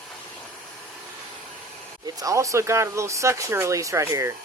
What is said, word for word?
It's also got a little suction release right here.